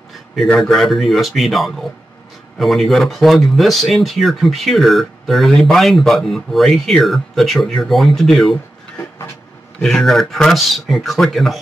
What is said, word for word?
You're going to grab your U S B dongle. And when you go to plug this into your computer, there is a bind button right here. That's what you're going to do, is you're going to press and click and